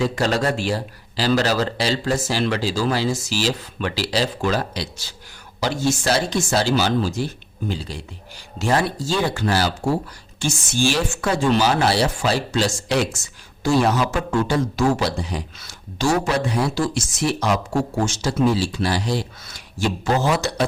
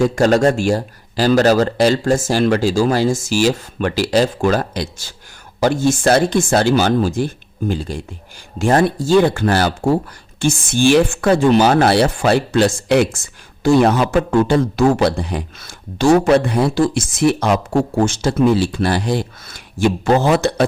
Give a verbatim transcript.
सिक्का लगा दिया, m बराबर एल प्लस एन बटे दो माइनस सी एफ बटे एफ गुणा एच, और ये सारी के सारे मान मुझे मिल गए थे। ध्यान ये रखना है आपको कि सी एफ का जो मान आया फाइव प्लस एक्स, तो यहाँ पर टोटल दो पद हैं, दो पद हैं तो इसे आपको कोष्टक में लिखना है। ये बहुत